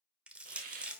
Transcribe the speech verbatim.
(no speech)